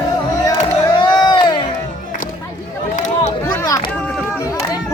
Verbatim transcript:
พูดว่ะ